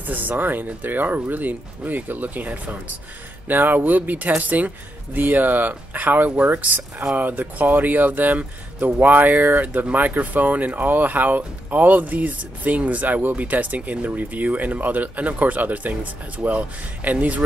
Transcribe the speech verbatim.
design. They are really really good looking headphones. Now I will be testing the uh, how it works, uh, the quality of them, the wire, the microphone, and all how all of these things I will be testing in the review, and other and of course other things as well. And these